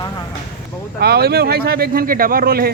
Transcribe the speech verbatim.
हाँ हाँ हाँ बहुत अच्छा। भाई साहब एक जन के डबल रोल है